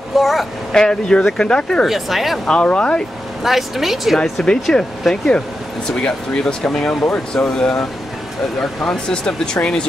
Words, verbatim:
Laura. And you're the conductor? Yes, I am. All right. Nice to meet you. Nice to meet you. Thank you. And so we got three of us coming on board. So the, uh, our concept of the train is